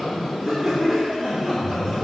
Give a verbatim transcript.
(no speech)